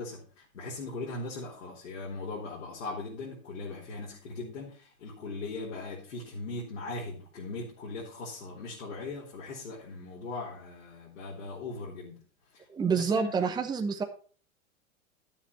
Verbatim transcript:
هندسه. بحس ان كليه هندسه لا خلاص، هي الموضوع بقى بقى صعب جدا، الكليه بقى فيها ناس كتير جدا، الكليه بقت فيه كميه معاهد وكميه كليات خاصه مش طبيعيه، فبحس لا ان الموضوع آه، بقى بقى اوفر جدا. بس بالظبط، انا حاسس بصراحه